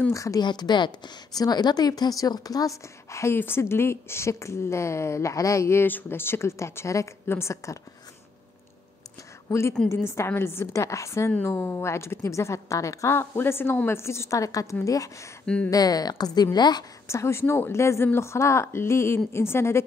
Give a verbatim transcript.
نخليها تبات، سينو الا طيبتها سيغ بلاص حيفسد لي شكل العرايش ولا الشكل تاع الشرك المسكر. وليت ندير نستعمل الزبده احسن وعجبتني بزاف هاد الطريقه. ولا سينو هما في زوج طريقات مليح قصدي ملاح بصح وشنو لازم الاخرى اللي الانسان هذاك